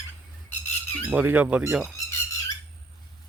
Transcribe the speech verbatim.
ਵਧੀਆ ਵਧੀਆ।